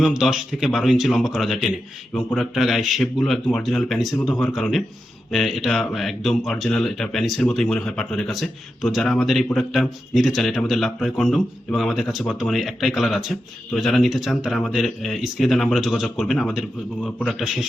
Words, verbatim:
Minimum দশ থেকে বারো ইঞ্চি লম্বা করা যায় টেনে, এবং প্রোডাক্টটা গায়ে শেপগুলো একদম অরিজিনাল প্যানিসের মতো হওয়ার কারণে এটা একদম অরিজিনাল, এটা প্যানিসের মতোই মনে হয় পার্টনারের কাছে। তো যারা আমাদের এই প্রোডাক্টটা নিতে চান, এটা আমাদের লাভটয় কন্ডম এবং আমাদের কাছে বর্তমানে একটাই কালার আছে। তো যারা নিতে চান তারা আমাদের স্ক্রিনে দেওয়া নাম্বারে যোগাযোগ করবেন। আমাদের প্রোডাক্টটা শেষ